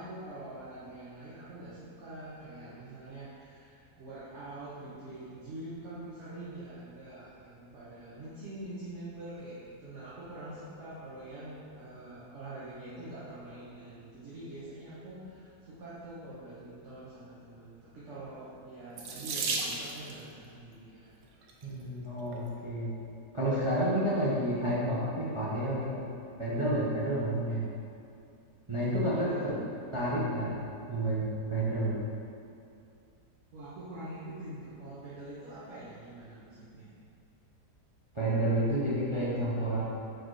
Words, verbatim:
Kalau orang yang lain aku nggak suka, kayak misalnya workout gitu ya di gym kan misalnya dia ada lagi pada nge-gym member kayak gitu. Nah aku kurang suka kalau yang uh, olahraganya itu nggak permainan gitu. Jadi biasanya aku suka tuh kalau badminton sama teman. Tapi kalau ya tadi ya badminton kan nggak sendirian. Hmm, oke. Kalau sekarang ini kan lagi hype banget nih padel, padel ya, padel namanya. Nah itu kakak tertarik nggak nyobain padel? Wah aku kurang ngikutin tuh. Kalau pedal itu apa ya? Gimana maksudnya? Padel itu jadi kayak campuran